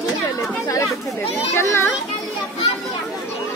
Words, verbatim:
सारे बच्चे ले रहे हैं, चलना।